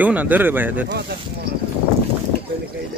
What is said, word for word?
येऊ ना, दर रे भाई दर.